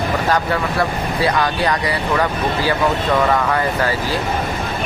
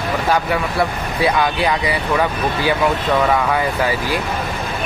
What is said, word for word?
प्रतापगढ़ मतलब से आगे आ गए हैं थोड़ा, भूपिया पहुँच चौराहा है शायद ये।